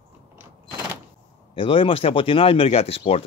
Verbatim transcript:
Εδώ είμαστε από την άλλη μεριά της πόρτας.